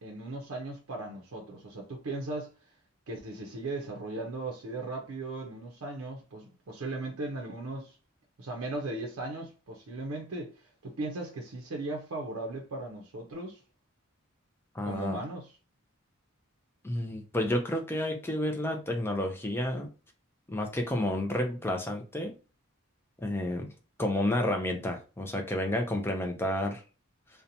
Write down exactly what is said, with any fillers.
en unos años para nosotros? O sea, ¿tú piensas que si se sigue desarrollando así de rápido en unos años, pues posiblemente en algunos, o sea, menos de diez años, posiblemente, ¿tú piensas que sí sería favorable para nosotros como Ah, humanos? mm, pues yo creo que hay que ver la tecnología más que como un reemplazante, eh, como una herramienta, o sea, que venga a complementar